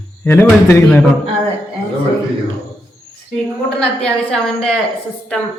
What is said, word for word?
ഇല പഴുത്തിരിക്കുന്ന കേട്ടോ. അതെ, ശ്രീകുട്ടൻ അത്യാവശ്യം അവന്റെ സിസ്റ്റം